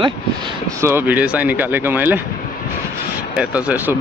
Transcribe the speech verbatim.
so video चाहिँ निकालेको मैले यता चाहिँ यसो